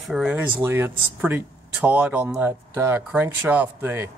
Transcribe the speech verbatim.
very easily. It's pretty tight on that uh, crankshaft there.